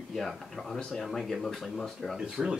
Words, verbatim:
Yeah, honestly, I might get mostly mustard. It's really